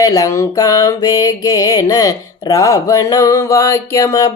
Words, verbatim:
लङ्कां वेगेन रावणं वाक्यम